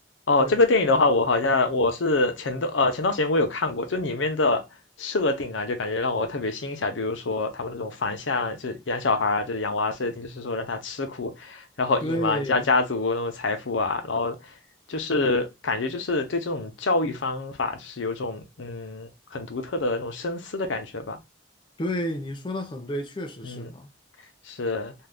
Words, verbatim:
哦，这个电影的话，我好像我是前段呃前段时间我有看过，就里面的设定啊，就感觉让我特别新鲜。比如说他们那种反向，就是养小孩儿，就是养娃设定，就是说让他吃苦，然后隐瞒家对，家族那种财富啊，然后就是感觉就是对这种教育方法，就是有种嗯很独特的那种深思的感觉吧。对，你说的很对，确实是嗯，的。是，